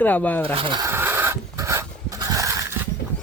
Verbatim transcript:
બકરા બાવરા હે